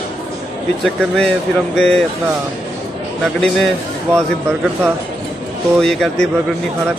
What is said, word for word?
इस चक्कर में फिर हम गए अपना नकड़ी में, वहाँ से बर्गर था तो ये कहती है बर्गर नहीं खाना,